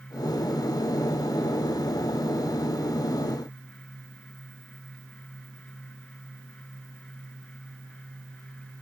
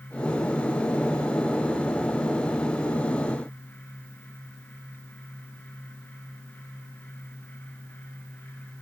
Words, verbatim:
(no speech)